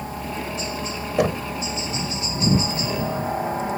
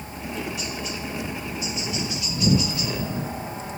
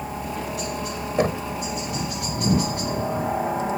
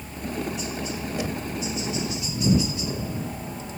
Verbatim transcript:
(no speech)